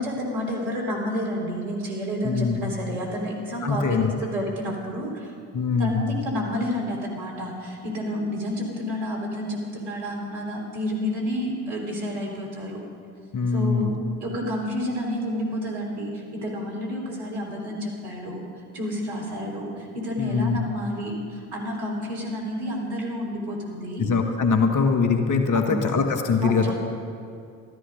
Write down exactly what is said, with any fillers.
అతని మాట ఎవ్వరు నమ్మలేరండి. నేను చేయలేదు అని హ్మ్. చెప్పినా సరే. అతను ఎగ్జామ్ అంతే. కాపీ అంతే. లిస్ట్ దొరికినప్పుడు హ్మ్. తర్వాత ఇంక నమ్మలేరండి అతని మాట. ఇతను నిజం చెప్తున్నాడా? అబద్ధం చెప్తున్నాడా? అన్న తీరు మీదనే ఆహ్, డిసైడ్ అయిపోతారు. సో, హ్మ్. ఒక కన్‌ఫ్యూజన్ అనేది ఉండిపోతదండి. ఇతను ఆల్రెడీ ఒకసారి అబద్ధం చెప్పాడు. చూసి రాసాడు. ఇతన్ని ఎలా హ్మ్. నమ్మాలి? అన్న కన్‌ఫ్యూజన్ అనేది అందరిలో ఉండిపోతుంది. నిజం. ఒకసారి నమ్మకం విరిగిపోయిన తర్వాత చాలా కష్టం తిరిగి అది కష్టం.